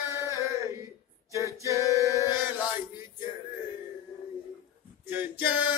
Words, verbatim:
Che che la ni che che